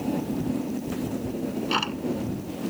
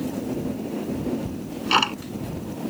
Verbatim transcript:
(no speech)